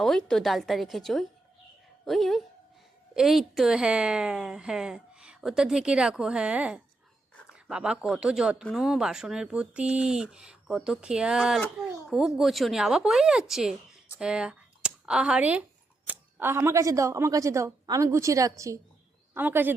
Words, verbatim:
ওই তো ডালটা রেখেছো, ওই ওই ওই এই তো, হ্যাঁ হ্যাঁ ওটা ঢেকে রাখো। হ্যাঁ বাবা কত যত্ন বাসনের প্রতি, কত খেয়াল, খুব গোছনি। আবার পড়ে যাচ্ছে। হ্যাঁ আহারে, আহ আমার কাছে দাও, আমার কাছে দাও, আমি গুছিয়ে রাখছি, আমার কাছে